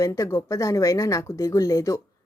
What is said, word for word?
ఎంత గొప్పదానివైనా నాకు దిగులు లేదు.